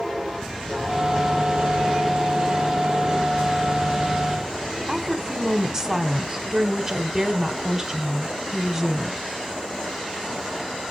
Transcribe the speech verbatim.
After a few moments' silence, during which I dared not question him, he resumed.